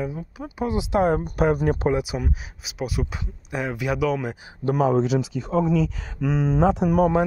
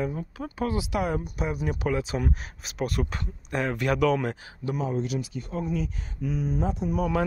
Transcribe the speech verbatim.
Pozostałe pewnie polecą w sposób wiadomy do małych rzymskich ogni. Na ten moment